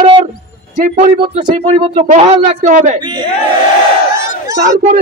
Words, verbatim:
যে পরিপত্র সেই পরিপত্র বহাল রাখতে হবে। তারপরে